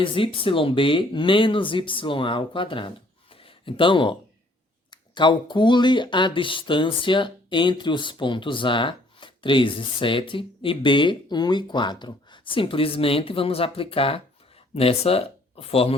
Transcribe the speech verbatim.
y menos y a ao quadrado. Então, ó, calcule a distância entre os pontos A, três e sete, e B, um e quatro. Simplesmente vamos aplicar nessa fórmula